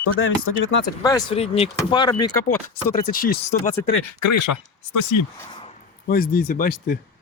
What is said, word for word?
сто дев'ять, сто дев'ятнадцять, весь в рідній фарбі, капот, сто тридцять шість, сто двадцять три, криша, сто сім. Ось дивіться, бачите,